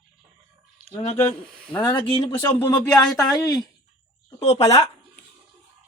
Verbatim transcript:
Nananaginip kasi akong bumabiyahe tayo eh. Totoo pala.